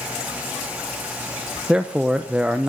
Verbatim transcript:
Therefore, there are